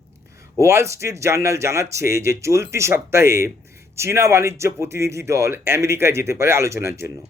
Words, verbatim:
Wall Street journal জানাচ্ছে যে চলতি সপ্তাহে চীনা বাণিজ্য প্রতিনিধি দল আমেরিকায় যেতে পারে আলোচনার জন্য।